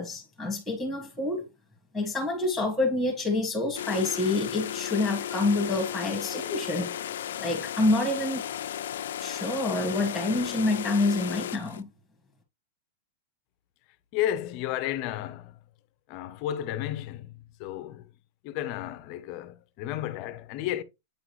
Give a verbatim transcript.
And speaking of food, like someone just offered me a chili so spicy, it should have come with a fire extinguisher. Like, I'm not even sure what dimension my tongue is in right now. Yes, you are in a, uh fourth dimension, so you can uh, like uh, remember that. And yet,